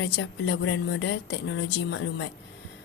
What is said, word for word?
Darjah Pelaburan Moden Teknologi Maklumat.